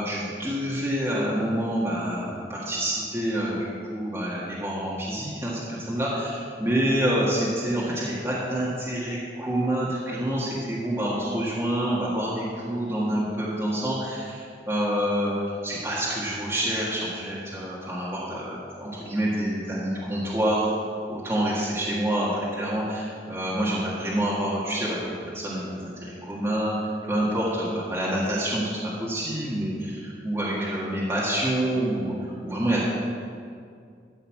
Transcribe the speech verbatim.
Je devais à un moment, bah, participer, heu, du coup, bah, les voir en physique, hein, ces personnes-là. Mais, heu, c'était en fait, il y avait pas d'intérêt commun très clairement. C'était bon, bah, on se rejoint, on va boire des coups dans un pub dansant. Heu, c'est pas ce que je recherche en fait, heu, enfin avoir de entre guillemets «des amis de comptoir», autant rester chez moi, hein, très clairement. Heu, moi j'aimerais vraiment avoir, heu, tu sais, voilà, des personnes avec des intérêts communs, peu importe, heu, bah, pas la natation, ce serait impossible, mais ou avec, heu, mes passions ou ou vraiment il y a